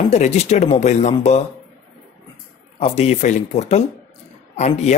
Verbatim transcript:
and the registered mobile number of the e-filing portal, and